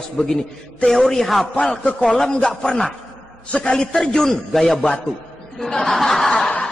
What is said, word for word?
begini, teori hafal ke kolam nggak pernah, sekali terjun gaya batu.